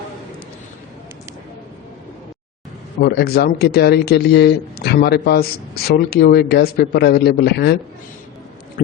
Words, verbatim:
और एग्ज़ाम की तैयारी के लिए हमारे पास सोल्व किए हुए गैस पेपर अवेलेबल हैं।